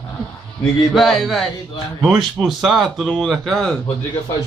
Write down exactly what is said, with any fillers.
Ninguém vai, vai. Vamos expulsar todo mundo da casa? Rodrigo é faz